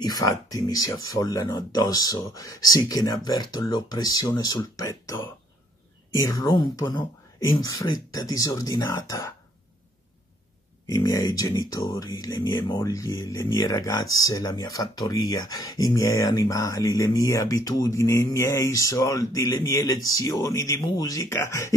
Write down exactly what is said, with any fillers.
I fatti mi si affollano addosso, sì che ne avverto l'oppressione sul petto. Irrompono in fretta disordinata. I miei genitori, le mie mogli, le mie ragazze, la mia fattoria, i miei animali, le mie abitudini, i miei soldi, le mie lezioni di musica,